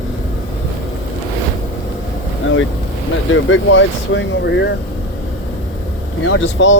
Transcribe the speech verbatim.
Now we might do a big wide swing over here. You know, just follow